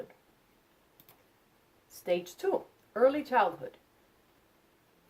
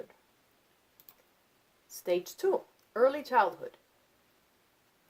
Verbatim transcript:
Stage two, early childhood.